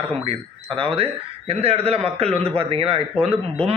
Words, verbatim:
பார்க்க முடியுது. அதாவது எந்த இடத்துல மக்கள் வந்து பார்த்திங்கன்னா இப்போ வந்து பொம்மை